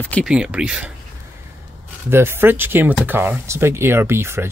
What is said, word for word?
Keeping it brief, the fridge came with the car. It's a big A R B fridge.